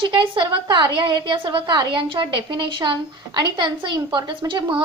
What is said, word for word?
जी काही सर्व कार्य आहेत या सर्व कार्यांच्या डेफिनेशन आणि त्यांचं इम्पॉर्टन्स म्हणजे